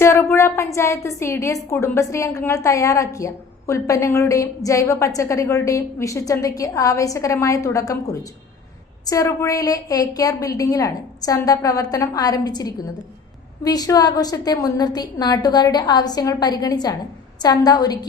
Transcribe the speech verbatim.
Cherupuzha panchayat C D S Kudumbashree അംഗങ്ങൾ തയ്യാറാക്കിയ ഉൽപ്പന്നങ്ങളുടെയും ജൈവ പച്ചക്കറികളുടെയും വിഷുചന്തയ്ക്ക് ആവേശകരമായ തുടക്കം കുറിച്ചു. ചെറുപുഴയിലെ എ കെ ആർ ബിൽഡിംഗിലാണ് ചന്ത പ്രവർത്തനം ആരംഭിച്ചിരിക്കുന്നത്. വിഷു ആഘോഷത്തെ മുൻനിർത്തി നാട്ടുകാരുടെ ആവശ്യങ്ങൾ പരിഗണിച്ചാണ് ചന്ത ഒരുക്കി